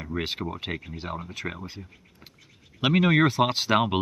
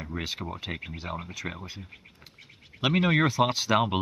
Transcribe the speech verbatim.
risk about taking these out on the trail with you. Let me know your thoughts down below.